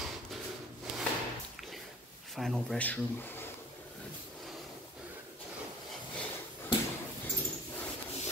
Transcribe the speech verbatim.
Final restroom.